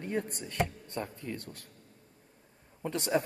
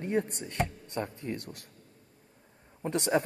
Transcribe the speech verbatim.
sich, sagt Jesus. Und das